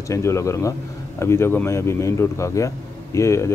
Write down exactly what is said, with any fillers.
Change वाला करूँगा। अभी देखो मैं अभी मेन रोड का आ गया। ये